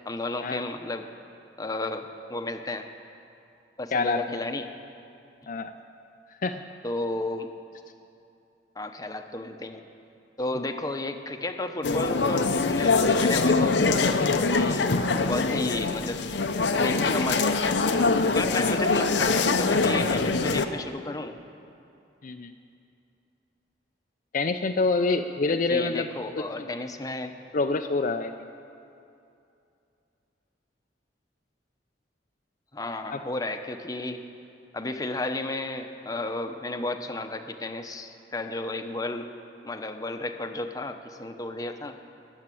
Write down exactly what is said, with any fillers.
हम दोनों के हाँ। मतलब अ, वो मिलते हैं, क्या पसंदीदा बात है। खिलाड़ी। हाँ। तो हाँ, ख्यालात तो मिलते ही हैं। तो देखो, ये क्रिकेट और फुटबॉल जो है वो बहुत ही मतलब एक नंबर पे है। तो मुझे तो लगता है कि टेनिस में शुरू करूँ। हम्म हम्म। टेनिस में तो अभी धीरे धीरे कि मतलब देखो कुछ अ, टेनिस में प्रोग्रेस हो रहा है आई थिंक। हाँ अब हो रहा है, क्योंकि अभी फिलहाल ही में अ, मैंने बहुत सुना था कि टेनिस का जो एक वर्ल्ड मतलब वर्ल्ड रिकॉर्ड जो था किसी ने तोड़ दिया था।